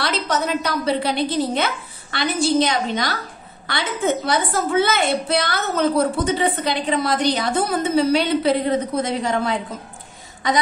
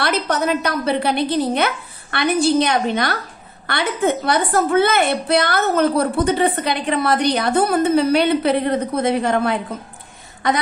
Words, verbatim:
ஆடி பதினெட்டாம் பெருக்கு அன்னைக்கு நீங்க அணிஞ்சிங்க அப்படின்னா அடுத்து வருஷம் ஃபுல்லா எப்பயாவது உங்களுக்கு ஒரு புது ட்ரெஸ் கிடைக்கிற மாதிரி அதுவும் வந்து மென்மேலும் பெருகிறதுக்கு உதவிகரமா இருக்கும்.